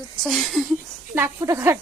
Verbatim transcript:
নাক ফুটো কাট